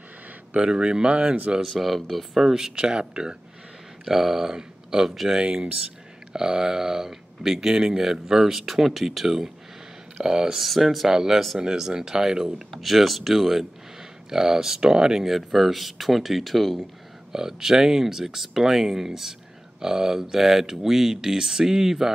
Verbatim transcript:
but it reminds us of the first chapter uh, of James, uh, beginning at verse twenty-two. Uh, since our lesson is entitled Just Do It, uh, starting at verse twenty-two, uh, James explains uh, that we deceive